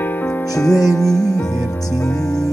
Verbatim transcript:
شو عيني هرتي